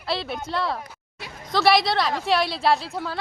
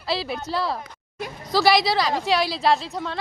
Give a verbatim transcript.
अहिले भेट्छु ल। सो गाइजहरु हामी चाहिँ अहिले जाँदैछौँ हैन।